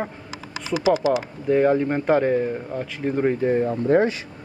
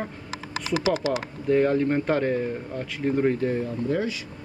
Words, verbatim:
supapa de alimentare a cilindrului de ambreiaj.